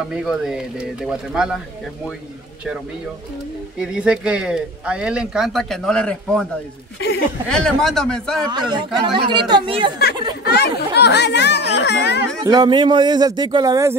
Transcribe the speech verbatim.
amigo de, de, de Guatemala, que es muy chero mío, y dice que a él le encanta que no le responda, dice. Él le manda mensajes, pero le encanta que no le responda. Lo mismo dice el tico a la vez.